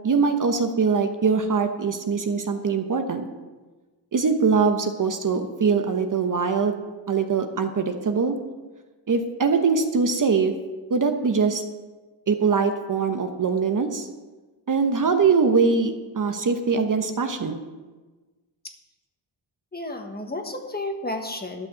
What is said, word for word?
you might also feel like your heart is missing something important. Isn't love supposed to feel a little wild, a little unpredictable? If everything's too safe, could that be just a polite form of loneliness? And how do you weigh uh, safety against passion? Yeah, that's a fair question.